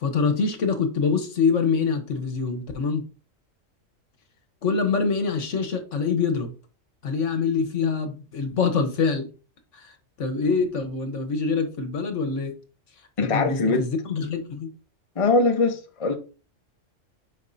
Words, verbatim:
فطراتيش كده كنت ببص ايه، برمي عيني على التلفزيون تمام. كل ما ارمي عيني على الشاشه الاقيه بيضرب، الاقيه عامل لي فيها البطل فعلا. طب ايه، طب هو انت مفيش غيرك في البلد ولا ايه؟ انت فكان عارف البيت. بيستفزني في الحته دي. انا اقول لك بس